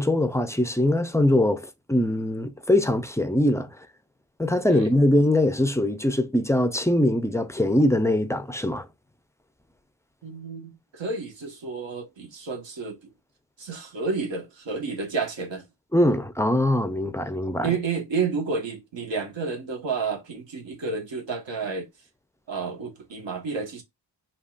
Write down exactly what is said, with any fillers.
州的话，其实应该算作嗯非常便宜了。那它在你们那边应该也是属于就是比较亲民、比较便宜的那一档，是吗？嗯，可以是说比算是比是合理的合理的价钱呢。嗯，哦，明白明因白。为因为因为如果你你两个人的话，平均一个人就大概啊，我以马币来计